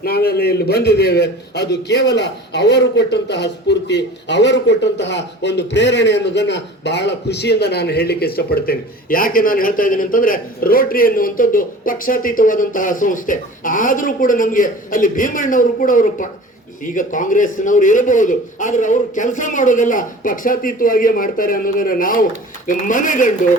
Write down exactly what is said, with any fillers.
ನಾವೆಲ್ಲ ಇಲ್ಲಿ ಬಂದಿದ್ದೇವೆ, ಅದು ಕೇವಲ ಅವರು ಕೊಟ್ಟಂತಹ ಸ್ಫೂರ್ತಿ, ಅವರು ಕೊಟ್ಟಂತಹ ಒಂದು ಪ್ರೇರಣೆ ಅನ್ನೋದನ್ನ ಬಹಳ ಖುಷಿಯಿಂದ ನಾನು ಹೇಳಲಿಕ್ಕೆ ಇಷ್ಟಪಡ್ತೇನೆ. ಯಾಕೆ ನಾನು ಹೇಳ್ತಾ ಇದ್ದೇನೆ ಅಂತಂದ್ರೆ, ರೋಟರಿ ಎನ್ನುವಂಥದ್ದು ಪಕ್ಷಾತೀತವಾದಂತಹ ಸಂಸ್ಥೆ. ಆದರೂ ಕೂಡ ನಮ್ಗೆ ಅಲ್ಲಿ ಭೀಮಣ್ಣವರು ಕೂಡ ಅವರು ಈಗ ಕಾಂಗ್ರೆಸ್ನವ್ರು ಇರಬಹುದು, ಆದ್ರೆ ಅವರು ಕೆಲಸ ಮಾಡೋದೆಲ್ಲ ಪಕ್ಷಾತೀತವಾಗಿಯೇ ಮಾಡ್ತಾರೆ ಅನ್ನೋದನ್ನ ನಾವು ಮನಗಂಡು